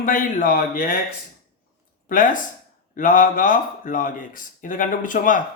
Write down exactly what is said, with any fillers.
by log x plus log of log x. இதை கண்டுபிடிச்சோமா?